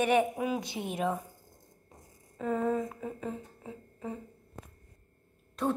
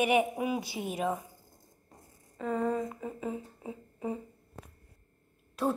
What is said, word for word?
un giro. Mm, mm, mm, mm.